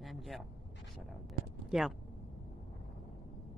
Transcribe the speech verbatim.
And Jill. That's what I would do. Yeah.